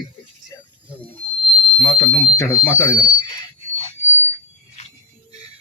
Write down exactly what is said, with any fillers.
ಮಾತನ್ನು ಮಾತಾಡ ಮಾತಾಡಿದ್ದಾರೆ.